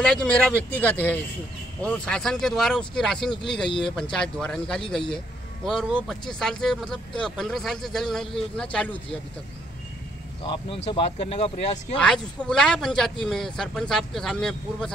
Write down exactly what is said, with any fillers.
कि मेरा व्यक्तिगत है इसमें, और शासन के द्वारा उसकी राशि निकली गई है, पंचायत द्वारा निकाली गई है, और वो पच्चीस साल से मतलब पंद्रह साल से जल नल योजना चालू थी अभी तक। तो आपने उनसे बात करने का प्रयास किया? आज उसको बुलाया पंचायती में, सरपंच साहब के सामने, पूर्व